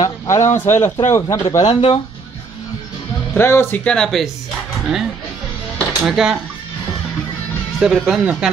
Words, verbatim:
Ahora vamos a ver los tragos que están preparando. Tragos y canapés, ¿eh? Acá está preparando unos canapés.